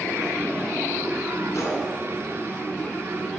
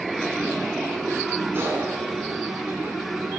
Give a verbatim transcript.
(no speech)